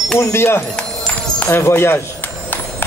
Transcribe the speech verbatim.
Un viaje, un voyage.